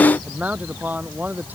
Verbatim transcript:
mounted upon one of the